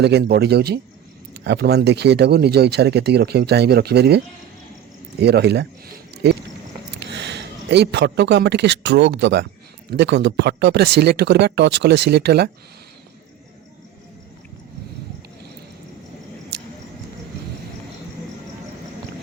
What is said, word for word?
केमती बढ़ी जाऊँगी आपण मैंने देखिए यहाँ निज इच्छा केतिक रखा चाहिए रखिपारे ये रहा यही फोटो को आम टे स्ट्रोक दबा देखो फोटो पर सिलेक्ट करवा टच कले सिलेक्ट है